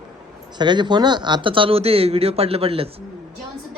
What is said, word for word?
सगळ्याचे फोन आता चालू होते, व्हिडिओ पडले पडलेच.